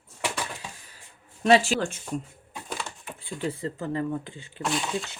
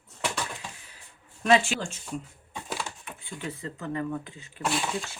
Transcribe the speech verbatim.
Начиночку сюди сипанемо трішки мукички.